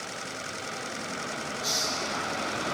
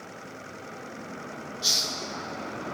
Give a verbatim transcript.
(no speech)